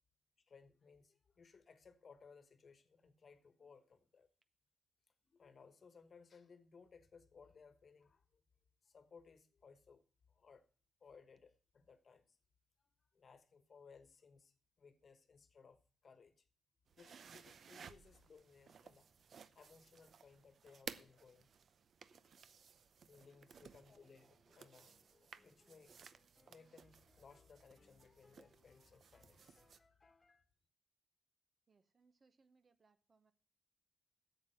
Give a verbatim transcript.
Strength means you should accept whatever the situation and try to overcome that. And also sometimes when they don't express what they are feeling, support is also or avoided at the times. And asking for help seems weakness instead of courage, which increases loneliness and the emotional pain that they have been going. Feelings become delayed, and uh, which may make them lost the connection between their friends and family. Yes, and social media platform